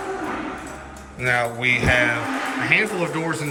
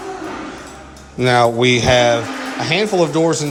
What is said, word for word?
Now we have a handful of doors in